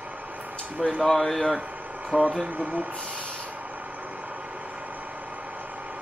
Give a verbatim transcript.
when I uh, cutting the woods.